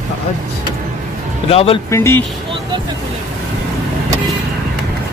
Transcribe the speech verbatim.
आज रावलपिंडी